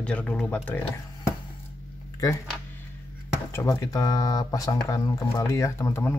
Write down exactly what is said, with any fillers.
charger dulu baterainya. Oke, coba kita pasangkan kembali ya teman-teman.